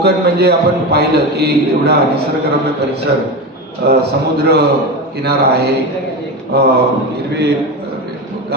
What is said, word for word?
कोकण म्हणजे आपण पाहिलं की एवढा निसर्गरम्य परिसर, समुद्र किनारा आहे, हिरवे